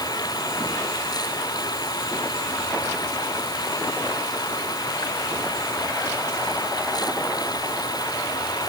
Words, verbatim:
(no speech)